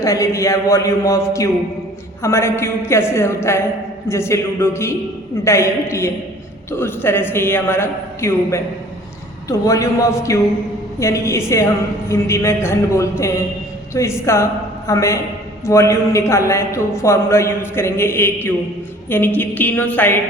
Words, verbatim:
पहले दिया है वॉल्यूम ऑफ क्यूब। हमारा क्यूब कैसे होता है, जैसे लूडो की डाई होती है, तो उस तरह से ये हमारा क्यूब है। तो वॉल्यूम ऑफ क्यूब यानी कि इसे हम हिंदी में घन बोलते हैं। तो इसका हमें वॉल्यूम निकालना है तो फॉर्मूला यूज़ करेंगे ए क्यूब, यानी कि तीनों साइड